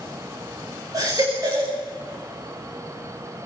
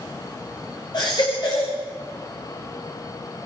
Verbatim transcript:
(no speech)